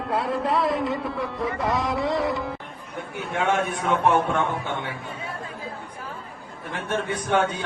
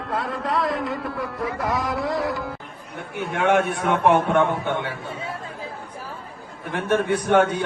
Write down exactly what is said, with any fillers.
ਜੱਕੀ ਜਾੜਾ ਜੀ ਸਰੋਪਾ ਉਪਰਾਪਤ ਕਰ ਲੈਂਦਾ। ਦਵਿੰਦਰ ਬਿਸਲਾ ਜੀ